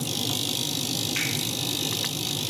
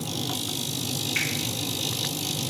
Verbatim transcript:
(no speech)